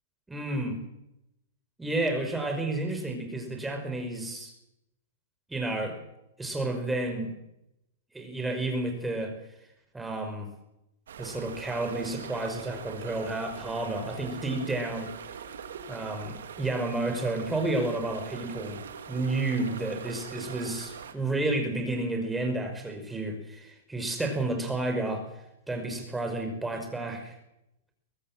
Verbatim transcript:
Mm. Yeah, which I think is interesting because the Japanese, you know, sort of then, you know, even with the um, the sort of cowardly surprise attack on Pearl Har- Harbor, I think deep down, um, Yamamoto and probably a lot of other people knew that this this was really the beginning of the end. Actually, if you if you step on the tiger, don't be surprised when he bites back.